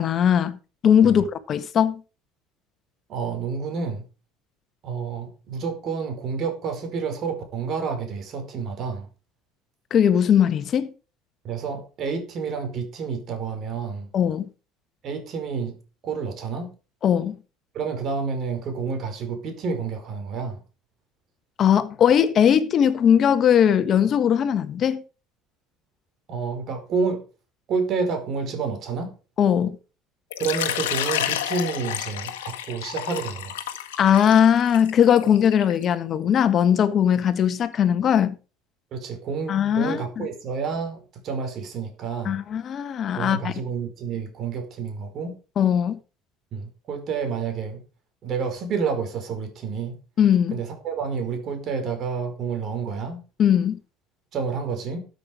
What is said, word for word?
나 농구도 음. 그런 거 있어? 어, 농구는 어, 무조건 공격과 수비를 서로 번갈아 하게 돼 있어, 팀마다. 그게 무슨 말이지? 그래서 A팀이랑 B팀이 있다고 하면 어, A팀이 골을 넣잖아? 어. 그러면 그 다음에는 그 공을 가지고 B팀이 공격하는 거야. 아, A, A팀이 공격을 연속으로 하면 안 돼? 어, 그러니까 공을, 골대에다 공을 집어넣잖아? 어. 그러면 그 공을 B팀이 이제 갖고 시작하게 되는 거야. 아, 그걸 공격이라고 얘기하는 거구나. 먼저 공을 가지고 시작하는 걸. 그렇지. 공, 공을 아, 갖고 있어야 득점할 수 있으니까 아, 공을 아, 알- 가지고 있는 팀이 공격팀인 거고, 어, 음, 골대에 만약에 내가 수비를 하고 있었어, 우리 팀이. 근데 음, 상대방이 우리 골대에다가 공을 넣은 거야. 음, 득점을 한 거지.